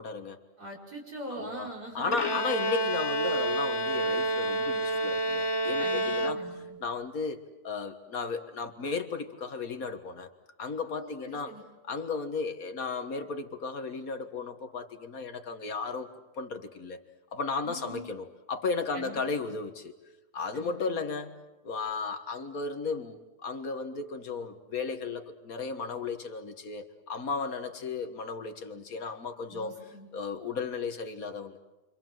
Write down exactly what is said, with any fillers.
மாட்டாருங்க. அச்சச்சோ! ஆ. ஆமா. ஆனா ஆனா இன்னைக்கு நான் வந்து அதெல்லாம் வந்து என் லைஃப்ல ரொம்ப யூஸ்ஃபுல்லா இருக்குங்க. ஏன்னு கண்டிப்பா, கேட்டீங்கன்னா, கண்டிப்பா. நான் வந்து அ நான் வெ நான் மேற்படிப்புக்காக வெளிநாடு போனேன். அங்க சரி, பார்த்தீங்கன்னா, சரி. அங்க வந்து எ நான் மேற்படிப்புக்காக வெளிநாடு போனப்போ பார்த்தீங்கன்னா, எனக்கு அங்க யாரும் குக் பண்றதுக்கு இல்ல. அப்ப நான் தான் ம். சமைக்கணும். அப்ப எனக்கு அந்த கண்டிப்பா, கலை உதவுச்சு. அது கண்டிப்பா. மட்டும் இல்லங்க. வா அங்க இருந்து ம் அங்க வந்து கொஞ்சம் வேலைகள்ல கொ நெறைய மன உளைச்சல் வந்துச்சு. அம்மாவ நெனச்சு மன உளைச்சல் வந்துச்சு. ஏன்னா, அம்மா ஓ! கொஞ்சம் சரிங்க. அ உடல்நிலை சரியில்லாதவங்க.